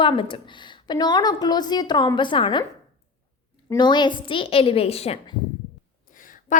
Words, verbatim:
പോകാൻ പറ്റും. അപ്പോൾ നോൺ ഒക്ലൂസീവ് ത്രോംബസ് ആണ് നോ എസ് ടി എലിവേഷൻ. അപ്പോൾ